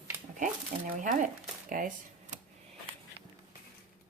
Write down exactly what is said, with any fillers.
Okay, and there we have it, guys.